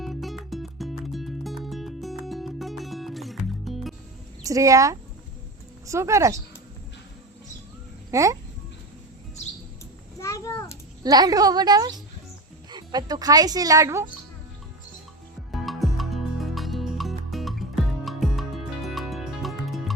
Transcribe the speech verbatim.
શ્રેયા શું કરસ હે લાડવો લાડવો બનાવસ પણ તું ખાઈશ લાડવો